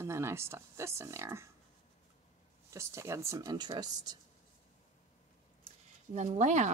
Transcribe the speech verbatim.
And then I stuck this in there just to add some interest. And then last,